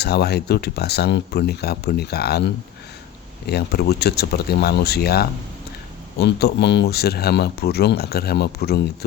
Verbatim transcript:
sawah itu dipasang boneka-bonekaan yang berwujud seperti manusia untuk mengusir hama burung, agar hama burung itu